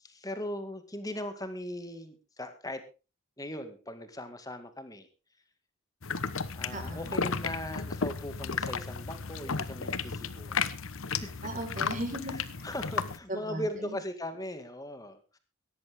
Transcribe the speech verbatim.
Pero hindi naman kami ka kahit ngayon 'pag nagsama-sama kami, ah, Oo. okey lang na nakaupo kami sa isang bangko o hindi kami nagkikwentuhan. Ah, okey. Mga weirdo Sabagay. kasi kami, oo.